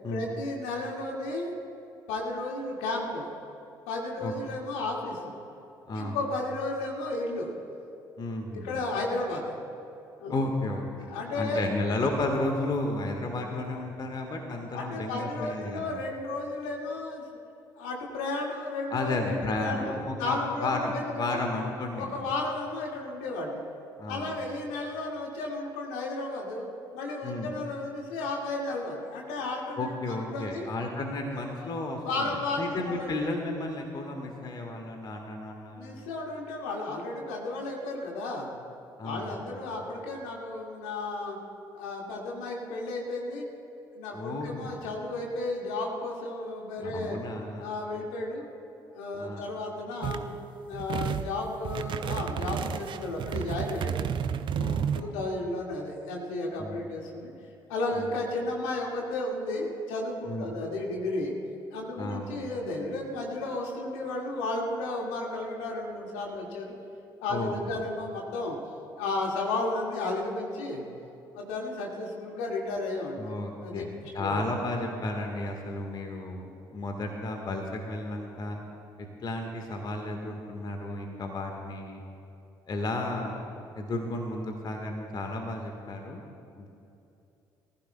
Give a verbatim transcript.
ప్రతి నెలలోని పది రోజులు క్యాంపు, పది రోజులేమో ఆఫీసు, ఇంకో పది రోజులేమో ఇల్లు ఇక్కడ హైదరాబాద్. Okay okay. అంటే నెలలో పది రోజులు హైదరాబాద్లోనే ఉంటారు కాబట్టి అంతా రెండు రోజులేమో అటు ప్రయాణం, అదే అదే ప్రయాణం వారం వారం అనుకోండి, ఒక వారం ఏమో ఇక్కడ ఉండేవాడు. అలాగే ఈ నెలలో వచ్చాను అనుకోండి హైదరాబాద్, మళ్ళీ వచ్చే నెల వదిలేసి ఆ పై నెలలో అంటే ఓకే ఓకే ఆల్టర్నేట్ మంత్స్లో. మీ పిల్లలు మిమ్మల్ని ఎక్కువగా మిస్ అయ్యేవాళ్ళ? నాన్న నాన్న మిస్ అవడం అంటే వాళ్ళు ఆల్రెడీ పెద్దవాళ్ళు అయిపోయారు కదా, వాళ్ళందరూ అప్పటికే నాకు నా పెద్దమ్మాయికి పెళ్ళి అయిపోయింది, నా కొడుకేమో చదువు అయిపోయి జాబ్ కోసం వేరే వెళ్ళిపోయాడు. తర్వాత జాబ్ జాబ్ చేసుకున్నాడు, జాయిన్ అయ్యాడు టూ థౌజండ్లోనే, అది ఎంసీఏ కంప్లీట్ చేసుకుని. అలా ఇంకా చిన్నమ్మాయి ఒకటే ఉంది చదువుకుంటుంది, అది డిగ్రీ. అందు గురించి అదే మధ్యలో వస్తుంటే వాళ్ళు వాళ్ళు కూడా ఉమార్ కలెక్టర్ రెండు మూడు సార్లు వచ్చారు. ఆ విధంగానేమో మొత్తం ఆ సవాళ్ళన్నీ అధిగమించి మొత్తాన్ని సక్సెస్ఫుల్గా రిటైర్ అయ్యాడు. అది చాలా బాగా చెప్పారండి. అసలు మీరు మొదట వలసకు వెళ్ళినాక ఎట్లాంటి సవాళ్ళు ఎదుర్కొన్నారు, ఇంకా వాటిని ఎలా ఎదుర్కొని ముందుకు సాగాలని చాలా బాగా చెప్పారు.